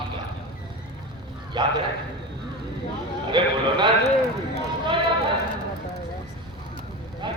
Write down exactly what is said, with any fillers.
याद है? अरे बोलो ना।